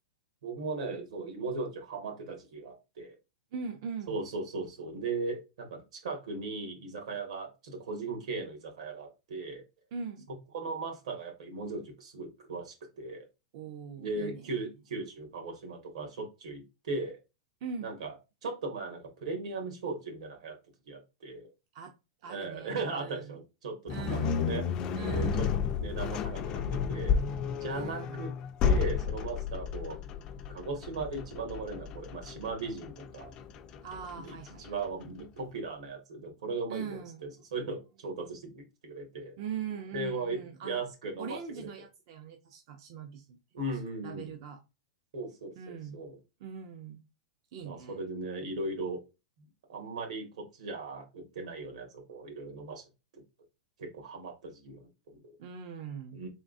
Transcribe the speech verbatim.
僕もね、そう、芋焼酎ハマってた時期があって、うんうん。そうそうそうそう。で、なんか近くに居酒屋が、ちょっと個人経営の居酒屋があって、うん。そこのマスターがやっぱ芋焼酎すごい詳しくて、おー、いいで、ね。九九州、鹿児島とかしょっちゅう行って、うん。なんか、ちょっと前なんかプレミアム焼酎みたいなの流行った時あって、あ、あるね、えーあったでしある。ょ。ちょっと高めのね、うん。ちょっと値段も高くなってて、じゃなくて、そのマスターこう、鹿児島で一番飲まれるのはこれ、まあ、島美人とか、ああ、はいはい。一番ポピュラーなやつでもこれがうまういんだよっつってん。そういうのを調達してきてくれて、うんうで、もうんうん。あの、安く飲オレンジのませてくれて。やつだよね。確か、島美人って。うんうんラベうん。ルが。そうそうそううん。そうん。いいまあ、それね。でね、いろいろ、あんまりこっちじゃ売ってないようなやつをこう、いろいろ伸ばして、結構ハマった時期があったんで。うん。うん